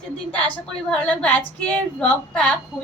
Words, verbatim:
দিনটা আশা করি ভালো লাগবে। আজকের ব্লগটা খুব